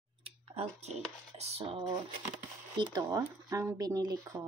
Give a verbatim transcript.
Okay, so ito ang binili ko